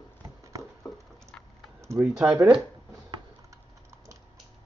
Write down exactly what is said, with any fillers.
retyping it.